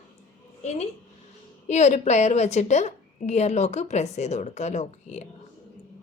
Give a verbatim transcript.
ഇനി ഈ ഒരു പ്ലെയർ വെച്ചിട്ട് ഗിയർ ലോക്ക് പ്രസ് ചെയ്ത് കൊടുക്കുക, ലോക്ക് ചെയ്യുക.